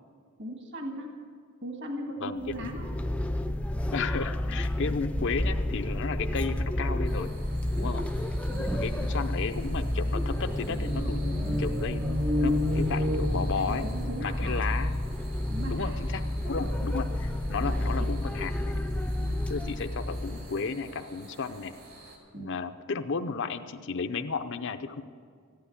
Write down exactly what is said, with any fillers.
Húng xoăn á? Húng xoăn hay có tên Vâng, gì cái khác? cái húng quế nhá, thì nó là cái cây mà nó cao lên rồi, đúng không ạ? Còn cái húng xoăn là cái húng mà, kiểu, nó thấp thấp dưới đất ấy, nó kiểu dây nó cái dạng kiểu bò bò ấy, mà cái lá Húng bạc đúng rồi, hà. chính xác, đúng rồi, đúng rồi, nó là nó là húng bạc hà. Tức là chị sẽ cho cả húng quế này, cả húng xoăn này, mà tức là mỗi một loại chị chỉ lấy mấy ngọn thôi nha, chứ không